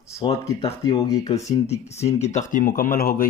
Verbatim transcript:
सौद की तख्ती होगी, कल सीन सीन की तख्ती मुकम्मल हो गई।